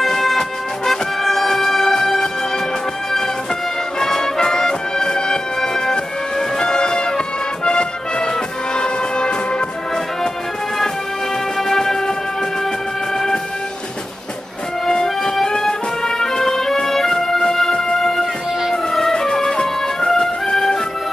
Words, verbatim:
(no speech)